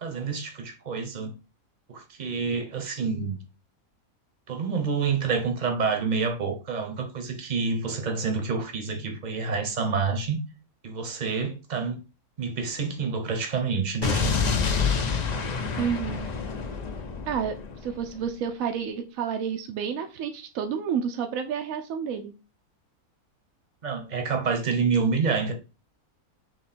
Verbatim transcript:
fazendo esse tipo de coisa. Porque, assim, todo mundo entrega um trabalho meia boca. A única coisa que você tá dizendo que eu fiz aqui foi errar essa margem. E você tá me perseguindo praticamente, né? Uhum. Ah, se eu fosse você, eu faria, falaria isso bem na frente de todo mundo, só pra ver a reação dele. Não, é capaz dele me humilhar,